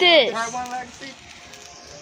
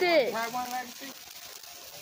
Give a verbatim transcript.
this. Try one like this.